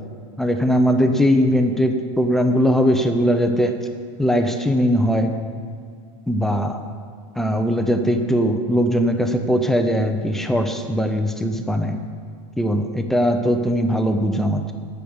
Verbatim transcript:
আর এখানে আমাদের যে ইভেন্টের প্রোগ্রামগুলো হবে সেগুলো যাতে লাইভ স্ট্রিমিং হয় বা ওগুলো যাতে একটু লোকজনের কাছে পৌঁছায় যায় আর কি, শর্টস বা রিলস টিলস বানায়। কি বলো, এটা তো তুমি ভালো বুঝো আমার।